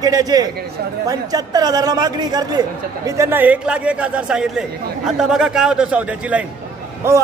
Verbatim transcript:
पंच्याहत्तर हजारला मागणी करते, मी त्यांना एक लाख एक हजार सांगितले. आता बघा काय होतं सौद्याची लाईन.